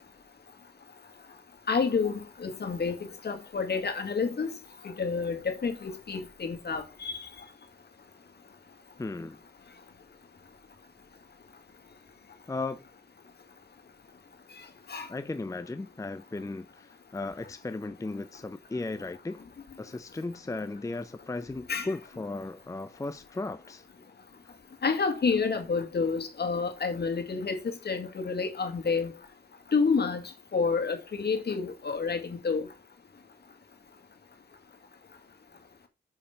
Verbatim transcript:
I do uh, some basic stuff for data analysis. It uh, definitely speeds things up. Hmm. Uh, I can imagine. I have been uh, experimenting with some A I writing assistants, and they are surprising good for uh, first drafts. I have heard about those. Uh, I'm a little hesitant to rely on them too much for uh, creative uh, writing, though.